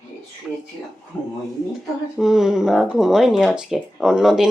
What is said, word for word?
মা ঘুমোয়নি আজকে, অন্যদিন